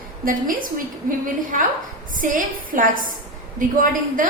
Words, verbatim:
That means we, we will have same flux regarding the